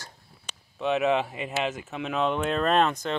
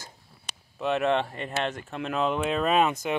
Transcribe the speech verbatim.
but uh, it has it coming all the way around. So